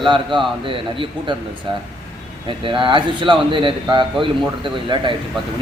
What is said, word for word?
எல்லாருக்கும் வந்து நிறைய கூட்டம் இருந்தது சார். நேற்று ஆஸ் யூஷுவலாக வந்து நேற்று கோயில் மூடுறதுக்கு கொஞ்சம் லேட் ஆகிடுச்சு, பத்து மணி